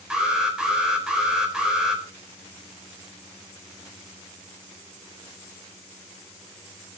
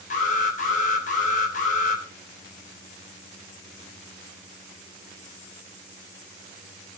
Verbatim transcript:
(no speech)